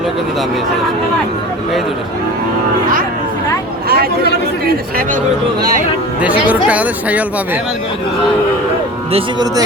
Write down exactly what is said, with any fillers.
কত দাম নিয়েছে এই দুটো দেশি গরুর টাকাতে সাইয়াল পাবে দেশি গরুতে